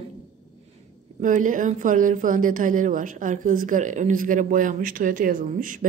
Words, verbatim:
Böyle ön farları falan detayları var. Arka ızgara, ön ızgara boyanmış, Toyota yazılmış.